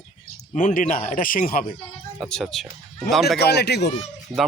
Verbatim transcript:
মুন্ডি না, এটা সিং হবে। আচ্ছা আচ্ছা, দামটা কেমন? কোয়ালিটি গরু। দাম